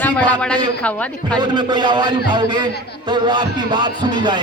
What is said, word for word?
बड़ा बड़ा लिखा हुआ दिखा। कोई आवाज उठाओगे तो वो आपकी बात सुनी जाएगी।